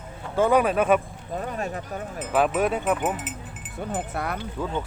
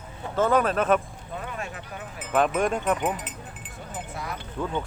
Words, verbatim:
ต่อรองหน่อยนะครับต่อรองหน่อยครับต่อรองหน่อยฝากเบอร์นะครับผมศูนย์หกสามศูนย์หก